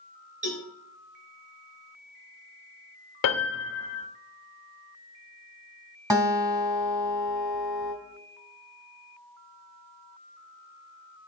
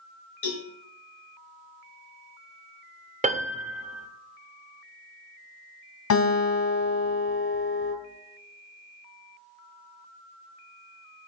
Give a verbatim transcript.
(no speech)